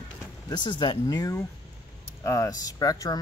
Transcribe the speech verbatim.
This is that new uh, Spectrum